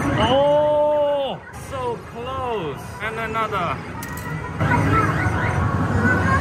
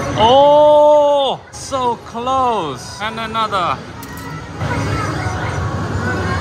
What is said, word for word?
Oh, so close. And another.